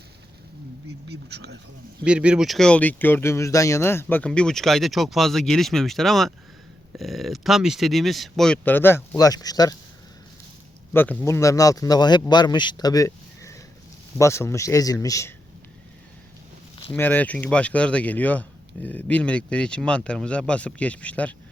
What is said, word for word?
Bir, bir buçuk ay falan oldu. Bir, bir buçuk ay oldu ilk gördüğümüzden yana. Bakın bir buçuk ayda çok fazla gelişmemişler ama e, tam istediğimiz boyutlara da ulaşmışlar. Bakın bunların altında falan hep varmış. Tabi basılmış, ezilmiş. Meraya çünkü başkaları da geliyor. E, bilmedikleri için mantarımıza basıp geçmişler.